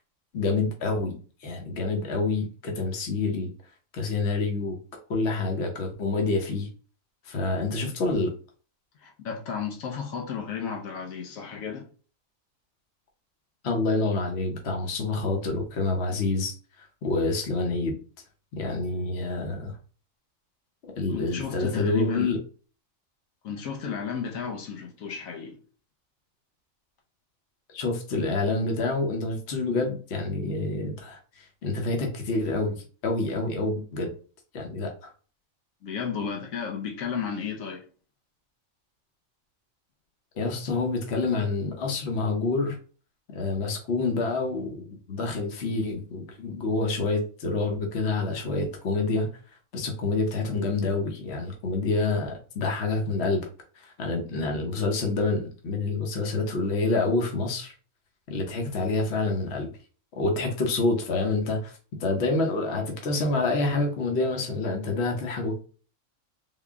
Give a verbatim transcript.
جامد أوي، يعني جامد أوي كتمثيل، كسيناريو، ككل حاجة، ككوميديا فيه. فأنت شفته ولا لأ؟ ده بتاع مصطفى خاطر وكريم عبد العزيز صح كده؟ الله ينور عليك، بتاع مصطفى خاطر وكريم عبد العزيز وسليمان عيد. يعني آه، ال- كنت شفت التلاتة تقريبا، دول. كنت شفت الإعلان بتاعه بس مشفتوش حقيقي. شفت الإعلان بتاعه؟ أنت ما شفتوش بجد يعني؟ آه، أنت فايتك كتير أوي أوي أوي أوي بجد. يعني لأ. بجد والله؟ ده كده بيتكلم عن إيه طيب؟ يا اسطى، هو بيتكلم عن قصر مهجور، آه، مسكون بقى، وداخل فيه جوه شوية رعب كده على شوية كوميديا. بس الكوميديا بتاعتهم جامدة أوي، يعني الكوميديا تضحكك من قلبك. أنا يعني المسلسل ده من من المسلسلات القليلة أوي في مصر اللي ضحكت عليها فعلا من قلبي، وضحكت بصوت. فاهم انت؟ انت دايما هتبتسم على أي حاجة كوميدية مثلا، لا انت ده هتضحك